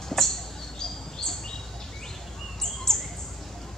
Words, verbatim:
(no speech)